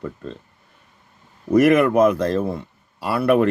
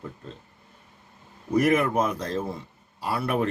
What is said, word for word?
பெற்று உயிர்கள் வாழ் தயவும் ஆண்டவர்